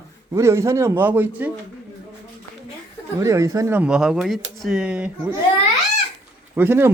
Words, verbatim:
우리 의선이는 뭐 하고 있지? 우리 의선이는 뭐 하고 있지? 우리 의선이는